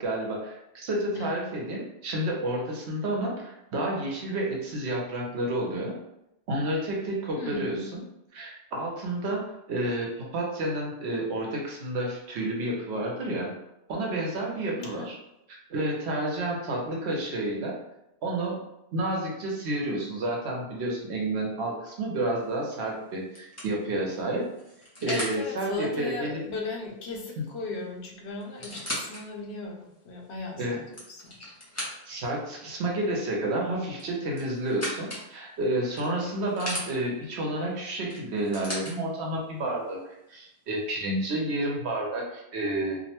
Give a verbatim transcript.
galiba. Kısaca tarif edeyim. Şimdi ortasında olan daha yeşil ve etsiz yaprakları oluyor. Onları tek tek Hımm. koparıyorsun. Altında e, papatyanın e, orta kısmında hafif tüylü bir yapı vardır ya. Ona benzer bir yapı var. E, tercihen tatlı kaşığıyla onu nazikçe sıyırıyorsun. Zaten biliyorsun enginarın alt kısmı biraz daha sert bir yapıya sahip. Evet, E, evet, Sert bir yapıya salataya gelip böyle, hani, kesip koyuyorum çünkü ben onu iç kısmını biliyorum. Böyle bayağı e, sert o kısmı. sert kısma gelesiye kadar hafifçe temizliyorsun. E, sonrasında ben e, iç olarak şu şekilde ilerledim. Ortama bir bardak e, pirince, yarım bardak e,